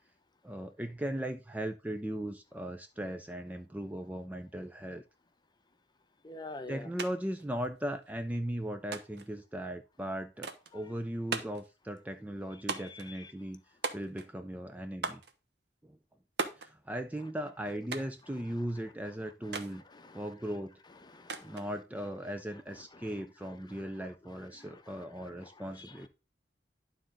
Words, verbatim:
Uh, it can like help reduce uh, stress and improve our mental health. Yeah, yeah. Technology is not the enemy, what I think is that, but overuse of the technology definitely will become your enemy. I think the idea is to use it as a tool for growth, not uh, as an escape from real life or a, s- uh, or responsibility.